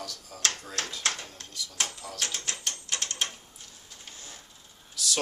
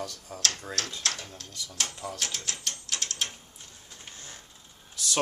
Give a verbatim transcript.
uh, the grate, and then this one's positive.